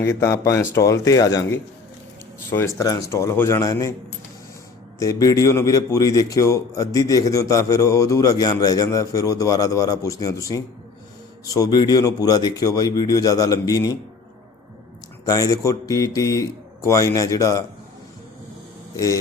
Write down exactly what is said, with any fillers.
ਤਾਂ ਆਪਾਂ ਇੰਸਟਾਲ 'ਤੇ ਆ ਜਾਵਾਂਗੇ। ਸੋ ਇਸ ਤਰ੍ਹਾਂ ਇੰਸਟਾਲ ਹੋ ਜਾਣਾ ਇਹਨੇ। ਅਤੇ ਵੀਡੀਓ ਨੂੰ ਵੀਰੇ ਪੂਰੀ ਦੇਖਿਓ, ਅੱਧੀ ਦੇਖਦੇ ਹੋ ਤਾਂ ਫਿਰ ਉਹ ਅਧੂਰਾ ਗਿਆਨ ਰਹਿ ਜਾਂਦਾ, ਫਿਰ ਉਹ ਦੁਬਾਰਾ ਦੁਬਾਰਾ ਪੁੱਛਦੇ ਹੋ ਤੁਸੀਂ। ਸੋ ਵੀਡੀਓ ਨੂੰ ਪੂਰਾ ਦੇਖਿਓ ਬਾਈ, ਵੀਡੀਓ ਜ਼ਿਆਦਾ ਲੰਬੀ ਨਹੀਂ। ਤਾਂ ਇਹ ਦੇਖੋ ਟੀ ਟੀ ਕੁਆਇਨ ਹੈ ਜਿਹੜਾ ਇਹ